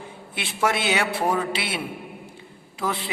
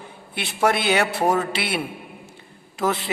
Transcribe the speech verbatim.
इस पर ही है फोर्टीन, तो